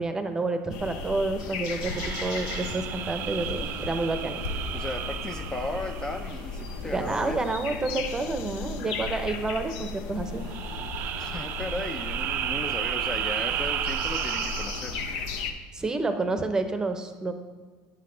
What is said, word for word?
venía ganando boletos para todos, cogieron ese tipo de, de esos cantantes, así, era muy bacano. O sea, participaba y tal, y, y ganaba y ganaba un montón de cosas, ¿no? Llegó a, hay varios conciertos así. Caray, yo no, no lo sabía, o sea, ya todo el tiempo lo tienen que conocer. Sí, lo conocen, de hecho los, los